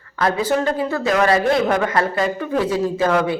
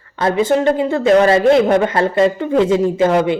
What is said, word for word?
আর বেসনটা কিন্তু দেওয়ার আগে এইভাবে হালকা একটু ভেজে নিতে হবে।